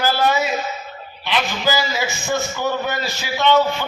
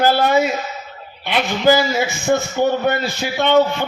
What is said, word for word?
বেলায় আসবেন, এক্সেস করবেন, সেটাও